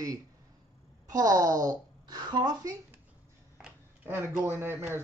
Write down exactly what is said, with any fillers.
Paul Coffey. And a Goalie Nightmares